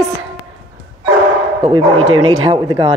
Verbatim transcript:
But we really do need help with the garden.